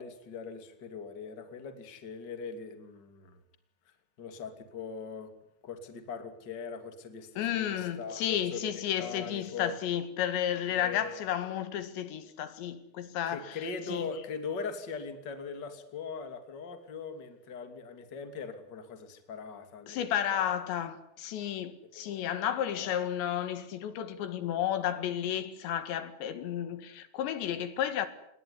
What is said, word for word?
studiare alle superiori era quella di scegliere, le- mm, non lo so, tipo corso di parrucchiera, corso di Mm, estetista, sì, corso di sì, sì, estetista, meccanico. sì, per le ragazze va molto estetista, sì, questa, Che credo, sì. credo ora sia all'interno della scuola proprio, mentre al mi- ai miei tempi era proprio una cosa separata. nel- Separata, sì, sì, a Napoli c'è un, un istituto tipo di moda, bellezza, che ha, eh, mh, come dire, che poi in realtà